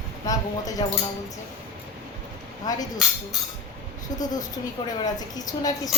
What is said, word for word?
না ঘুমোতে যাব না বলছে, ভারী দুষ্টু, শুধু দুষ্টুমি করে বেড়াচ্ছে, কিছু না কিছু